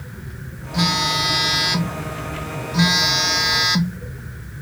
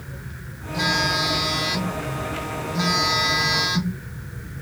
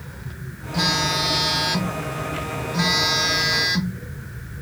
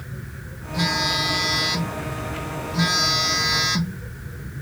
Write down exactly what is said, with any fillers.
(no speech)